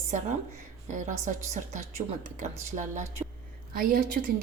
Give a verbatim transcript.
ሰራም ራሳችሁ ሰርታችሁ መጠቀም ትችላላችሁ። አያችሁት?